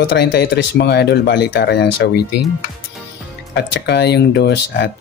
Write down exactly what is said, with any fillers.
So thirty-three mga idol, balik tara yan sa waiting. At saka yung dos at